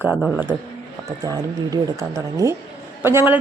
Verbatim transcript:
എടുക്കുക എന്നുള്ളത്. അപ്പോൾ ഞാനും വീഡിയോ എടുക്കാൻ തുടങ്ങി. അപ്പോൾ ഞങ്ങൾ